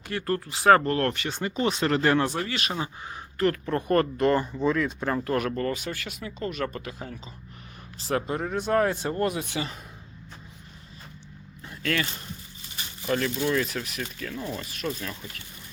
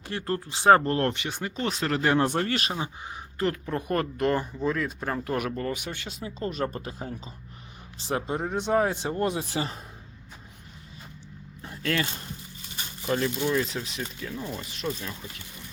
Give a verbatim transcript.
І тут все було в чеснику, середина завішена. Тут проход до воріт прям теж було все в чеснику, вже потихеньку все перерізається, возиться і калібрується в сітки. Ну ось, що з нього хотів.